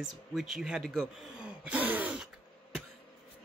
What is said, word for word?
which you had to go